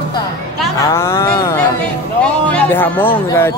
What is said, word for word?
Ah, de jamón, la de